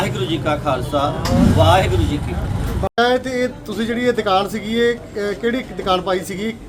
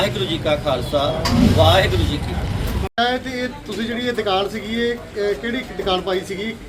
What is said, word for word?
ਵਾਹਿਗੁਰੂ ਜੀ ਕਾ ਖਾਲਸਾ ਵਾਹਿਗੁਰੂ ਜੀ ਕੀ ਫਤਿਹ। ਤੇ ਇਹ ਤੁਸੀਂ ਜਿਹੜੀ ਇਹ ਦੁਕਾਨ ਸੀਗੀ ਇਹ ਕਿਹੜੀ ਦੁਕਾਨ ਪਾਈ ਸੀਗੀ?